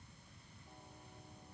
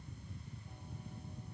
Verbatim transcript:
(no speech)